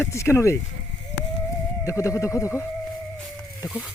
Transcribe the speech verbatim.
কেন রে? দেখো দেখো দেখো দেখো দেখো